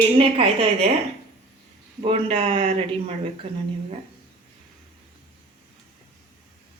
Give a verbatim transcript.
ಎಣ್ಣೆ ಕಾಯ್ತಾ ಇದೆ, ಬೋಂಡ ರೆಡಿ ಮಾಡಬೇಕು ನಾನು ಇವಾಗ.